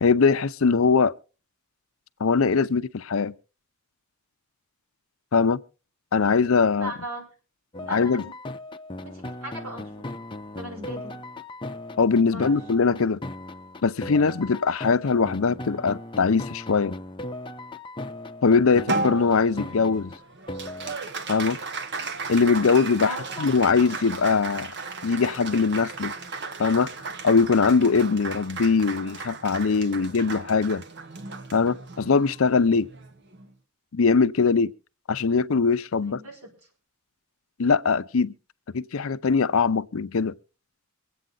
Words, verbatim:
هيبدأ يحس إن هو هو أنا إيه لازمتي في الحياة؟ فاهمة؟ أنا عايزة فاهمة، عايزة ج فأنا حاجة بقى ده بالنسبة لي. هو بالنسبة لنا بس. كلّنا كده، بس في ناس بتبقى حياتها لوحدها بتبقى تعيسة شوية. فبيبدأ يفكّر إن هو عايز يتجوّز. فاهمة؟ اللي متجوّز بيبقى حاسس إن هو عايز يبقى ييجي حد من نسله. فاهمة؟ أو يكون عنده ابن يربيه ويخاف عليه ويجيب له حاجة. فاهمة؟ أصل هو بيشتغل ليه؟ بيعمل كده ليه؟ عشان ياكل ويشرب بس؟ يتبسط. لأ أكيد، أكيد في حاجة تانية أعمق من كده.